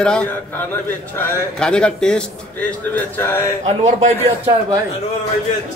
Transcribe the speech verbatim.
खाना भी अच्छा है, खाने का टेस्ट टेस्ट भी अच्छा है, अनवर भाई भी अच्छा है भाई, अनवर भाई भी अच्छा